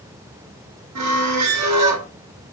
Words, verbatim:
(no speech)